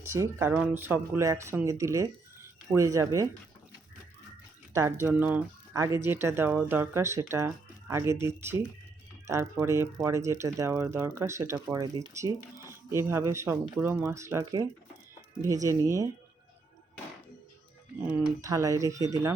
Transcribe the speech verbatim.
দিচ্ছি, কারণ সবগুলো একসঙ্গে দিলে পুড়ে যাবে। তার জন্য আগে যেটা দেওয়া দরকার সেটা আগে দিচ্ছি, তারপরে পরে যেটা দেওয়ার দরকার সেটা পরে দিচ্ছি। এভাবে সবগুলো মশলাকে ভেজে নিয়ে থালায় রেখে দিলাম।